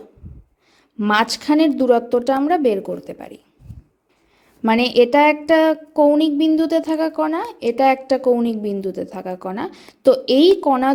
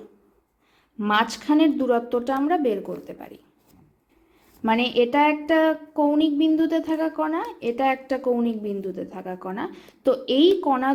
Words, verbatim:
মাঝখানের দূরত্বটা আমরা বের করতে পারি। মানে এটা একটা কৌণিক বিন্দুতে থাকা কণা, এটা একটা কৌণিক বিন্দুতে থাকা কণা, তো এই কণা